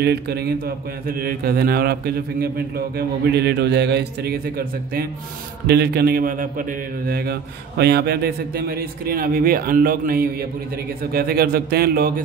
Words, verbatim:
Delete करेंगे तो आपको यहाँ से डिलीट कर देना है और आपके जो फिंगरप्रिंट लॉक है वो भी डिलीट हो जाएगा। इस तरीके से कर सकते हैं। डिलीट करने के बाद आपका डिलीट हो जाएगा। और यहाँ पे आप देख सकते हैं मेरी स्क्रीन अभी भी अनलॉक नहीं हुई है पूरी तरीके से। कैसे कर सकते हैं, लॉक